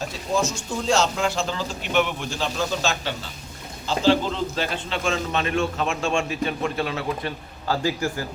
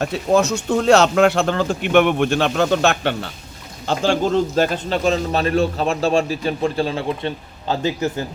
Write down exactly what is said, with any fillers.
আচ্ছা, অসুস্থ হলে আপনারা সাধারণত কিভাবে বোঝেন? আপনারা তো ডাক্তার না, আপনারা গরু দেখাশোনা করেন, মানিলো খাবার দাবার দিচ্ছেন, পরিচালনা করছেন আর দেখতেছেন।